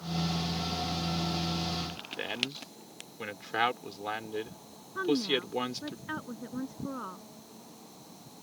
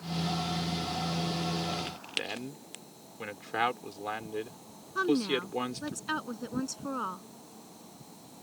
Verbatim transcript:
Then, when a trout was landed, Come Pussy now, at once... let's out with it once for all.